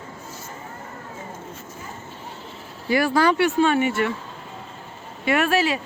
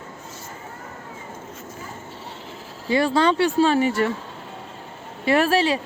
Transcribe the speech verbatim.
Yağız ne yapıyorsun anneciğim? Yağız Ali.